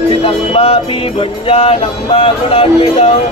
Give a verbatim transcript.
गुञ्जानम्मा गुणान्वितौ